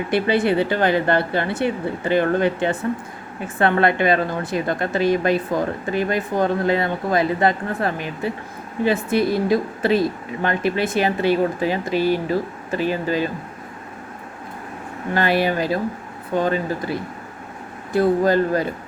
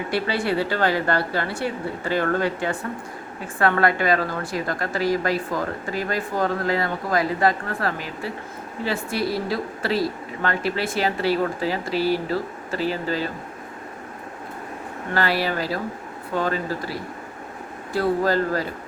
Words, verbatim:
Multiply ചെയ്തിട്ട് വലുതാക്കുകയാണ് ചെയ്തത്. ഇത്രയേ ഉള്ളൂ വ്യത്യാസം. എക്സാമ്പിളായിട്ട് വേറെ ഒന്നുകൂടി ചെയ്ത് നോക്കാം. Three by four three by four എന്നുള്ളത് നമുക്ക് വലുതാക്കുന്ന സമയത്ത് ജസ്റ്റ് ഇൻറ്റു ത്രീ മൾട്ടിപ്ലൈ ചെയ്യാൻ ത്രീ കൊടുത്തു കഴിഞ്ഞാൽ ത്രീ ഇൻറ്റു ത്രീ എന്ത് വരും? നയൻ വരും. ഫോർ ഇൻറ്റു ത്രീ ട്വൽവ് വരും.